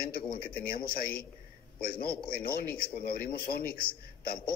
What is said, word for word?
como el que teníamos ahí, pues no, en Onyx, cuando abrimos Onyx, tampoco.